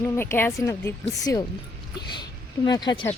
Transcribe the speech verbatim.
ਨੂੰ ਮੈਂ ਕਿਹਾ ਸੀ ਨਵਦੀਪ ਗੁੱਸੇ ਹੋ ਗਈ, ਮੈਂ ਕਿਹਾ ਛੱਡ